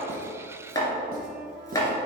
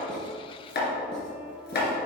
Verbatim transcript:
(no speech)